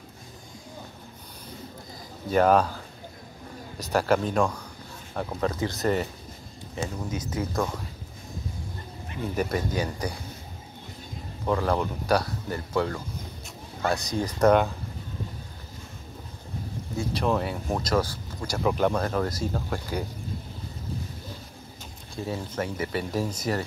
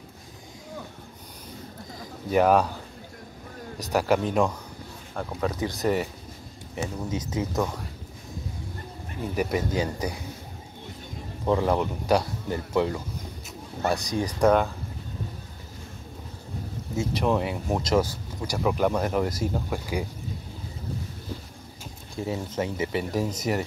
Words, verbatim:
ya está camino a convertirse en un distrito independiente por la voluntad del pueblo. Así está dicho en muchos, muchas proclamas de los vecinos, pues que quieren la independencia de